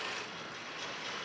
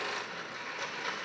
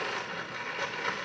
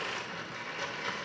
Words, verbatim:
(no speech)